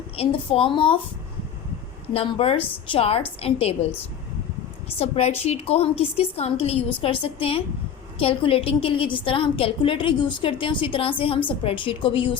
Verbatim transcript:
in the form of numbers, charts and tables. Spreadsheet को हम किस किस काम के लिए यूज़ कर सकते हैं? कैलकुलेटिंग के लिए, जिस तरह हम कैलकुलेटर यूज़ करते हैं उसी तरह से हम स्प्रेडशीट को भी यूज़